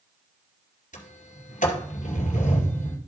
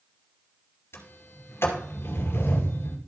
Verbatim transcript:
(no speech)